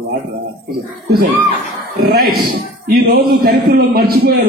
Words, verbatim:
Right. ఈ రోజు చరిత్రలో మర్చిపోయారు